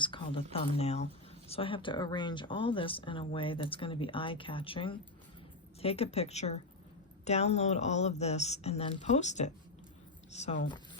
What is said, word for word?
It's called a thumbnail. So I have to arrange all this in a way that's going to be eye-catching. Take a picture, download all of this, and then post it. So